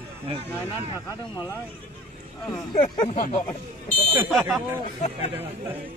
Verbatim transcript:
Mainan kakak dong malah.